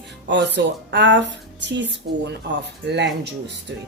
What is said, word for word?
Also half teaspoon of lime juice to it.